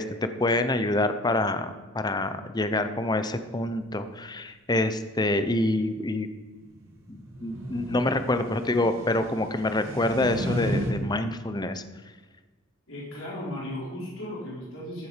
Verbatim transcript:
te pueden ayudar para, para llegar como a ese punto. Este, y, y no me recuerdo, pero te digo, pero como que me recuerda eso de, de mindfulness. Eh, claro, Mario, justo lo que me estás diciendo